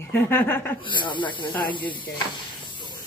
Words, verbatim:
No, I'm not going to. I'm just kidding.